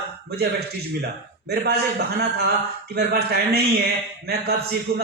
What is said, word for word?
मुझे वेस्टीज मिला। मेरे पास एक बहाना था कि मेरे पास टाइम नहीं है, मैं कब सीखूं।